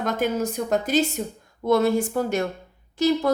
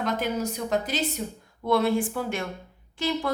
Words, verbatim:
batendo no seu Patrício? O homem respondeu: Quem pôs